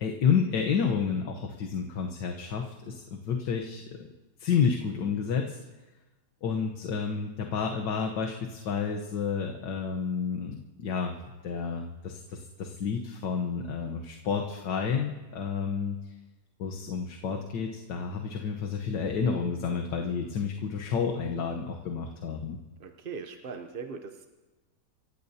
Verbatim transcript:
Eri Erinnerungen auch auf diesem Konzert schafft, ist wirklich, äh, ziemlich gut umgesetzt. Und, ähm, da ba war beispielsweise, ähm, ja, der das das das Lied von, äh, Sportfrei, ähm, wo es um Sport geht. Da habe ich auf jeden Fall sehr viele Erinnerungen gesammelt, weil die ziemlich gute Showeinlagen auch gemacht haben. Okay, spannend. Ja gut, das